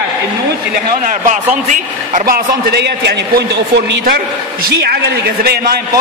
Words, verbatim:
النود اللي احنا قلنا أربعة سم، أربعة سم ديت يعني صفر فاصلة أربعة متر. جي عجله الجاذبيه تسعة